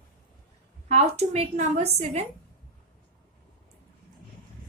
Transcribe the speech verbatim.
How to make number seven?